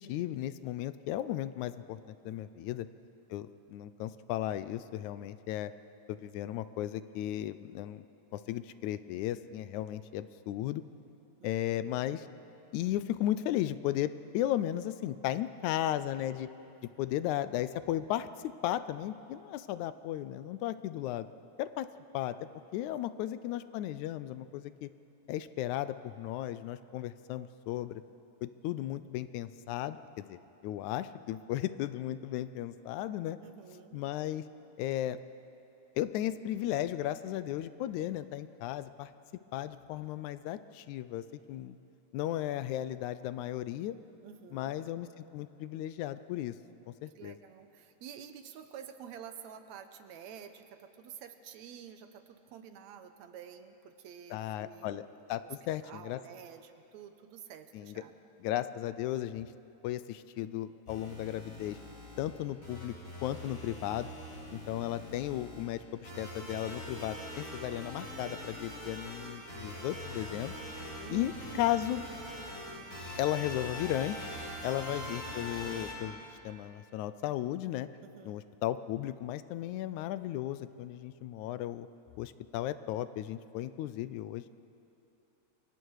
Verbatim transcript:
tive nesse momento, que é o momento mais importante da minha vida, eu não canso de falar isso, realmente é tô vivendo uma coisa que eu não consigo descrever, assim, é realmente absurdo. Eh, mas e eu fico muito feliz de poder, pelo menos assim, estar em casa, né, de de poder dar dar esse apoio, participar também, porque não é só dar apoio, né, não tô aqui do lado, quero participar, até porque é uma coisa que nós planejamos, é uma coisa que é esperada por nós, nós conversamos sobre, foi tudo muito bem pensado, quer dizer, eu acho que foi tudo muito bem pensado, né, Uhum. mas, eh, eu tenho esse privilégio, graças a Deus, de poder, né, estar em casa e participar de forma mais ativa. Eu sei que n não é a realidade da maioria, Uhum. mas eu me sinto muito privilegiado por isso, com Que certeza. legal. E e me diz uma coisa com relação à parte médica, tá tudo certinho, já tá tudo combinado também? Porque Tá, olha, foi tá tudo certinho, hospital, graças médico, tudo tudo certo sim, gra já? graças a Deus a gente foi assistido ao longo da gravidez, tanto no público quanto no privado, então ela tem o o médico obstetra dela no privado, tem cesariana marcada pra dia dezoito de dezembro, e caso ela resolva vir antes, ela vai vir pelo pelo Sistema Nacional de Saúde, né, no Uhum. hospital público, mas também é maravilhoso aqui onde a gente mora, o o hospital é top, a gente foi inclusive hoje